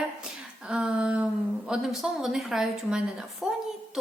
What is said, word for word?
Одним словом, вони грають у мене на фоні.